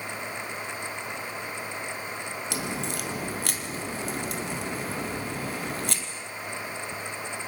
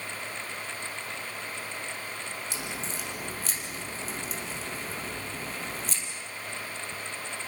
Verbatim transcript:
(no speech)